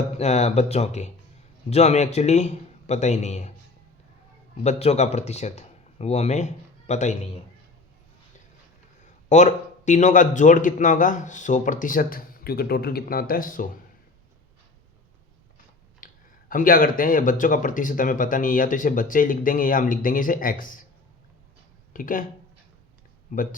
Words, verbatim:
बच्चों के, जो हमें एक्चुअली पता ही नहीं है। बच्चों का प्रतिशत वो हमें पता ही नहीं है। और तीनों का जोड़ कितना होगा, सौ प्रतिशत, क्योंकि टोटल कितना होता है, सौ। हम क्या करते हैं, ये बच्चों का प्रतिशत हमें पता नहीं है, या तो इसे बच्चे ही लिख देंगे या हम लिख देंगे इसे एक्स। ठीक है, बच्चे